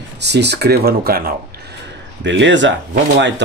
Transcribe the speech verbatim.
se inscreva no canal. Beleza? Vamos lá então.